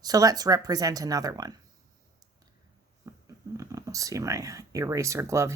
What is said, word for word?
So let's represent another one. I'll see my eraser glove